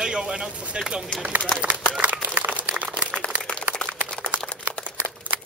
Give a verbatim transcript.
Leo en ook voor Geert-Jan die er niet bij is.